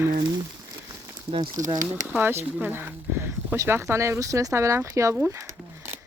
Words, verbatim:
ممنون. دست در نکنه. خواهش میکنم. خوشبختانه امروز تونستم برم خیابون.